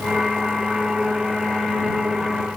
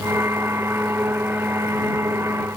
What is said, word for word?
(no speech)